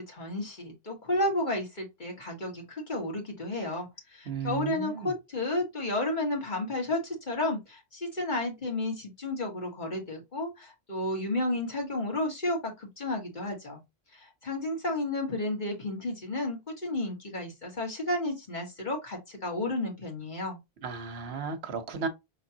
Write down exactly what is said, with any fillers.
전시 또 콜라보가 있을 때 가격이 크게 오르기도 해요. 겨울에는 음, 코트, 또 여름에는 반팔 셔츠처럼 시즌 아이템이 집중적으로 거래되고 또 유명인 착용으로 수요가 급증하기도 하죠. 상징성 있는 브랜드의 빈티지는 꾸준히 인기가 있어서 시간이 지날수록 가치가 오르는 편이에요. 아, 그렇구나.